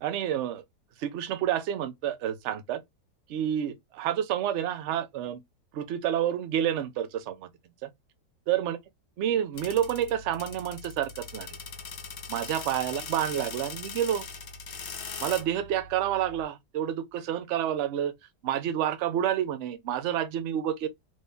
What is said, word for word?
आणि अ, श्रीकृष्ण पुढे असे म्हणतात अ, सांगतात, की हा जो संवाद आहे ना, हा अ, पृथ्वी तलावावरून गेल्यानंतरचा संवाद आहे त्यांचा. तर म्हणे, "मी मेलो पण एका सामान्य माणसासारखाच ना रे. माझ्या पायाला बाण लागला आणि मी गेलो. मला देहत्याग करावा लागला. तेवढं दुःख सहन करावं लागलं. माझी द्वारका बुडाली म्हणे. माझं राज्य मी उभं केलं."